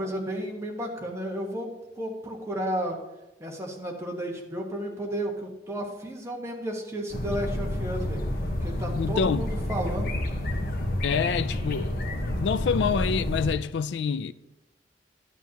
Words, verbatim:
Coisa bem, bem bacana. Eu vou, vou procurar essa assinatura da H B O para me poder, o que eu tô afisão mesmo de assistir esse The Last of Us, velho. Porque tá todo então, mundo falando. É, tipo, não foi mal aí, mas é tipo assim,